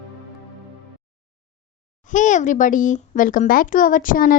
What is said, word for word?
Hey everybody, welcome back to our channel.